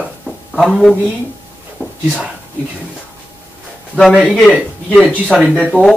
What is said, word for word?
간목이 지살 이렇게 됩니다. 그 다음에 이게 이게 지살인데 또